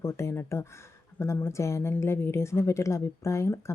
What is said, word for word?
Support ചെയ്യണം കേട്ടോ. അപ്പോൾ നമ്മുടെ ചാനലിലെ വീഡിയോസിനെ പറ്റിയുള്ള അഭിപ്രായങ്ങൾ